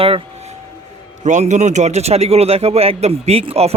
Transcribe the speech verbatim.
রংধনু জর্জেট শাড়িগুলো দেখাবো একদম বিগ অফার